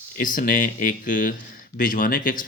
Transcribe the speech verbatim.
इसने एक भिजवाने का